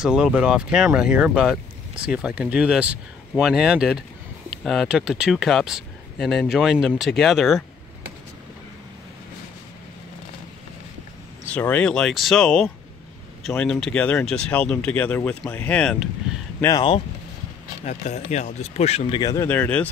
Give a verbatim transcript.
It's a little bit off camera here, but see if I can do this one-handed. Uh, took the two cups and then joined them together. Sorry, like so. Joined them together and just held them together with my hand. Now, at the yeah, I'll just push them together. There it is.